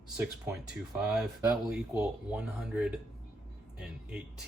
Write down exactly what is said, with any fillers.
six point two five. That will equal one hundred eighteen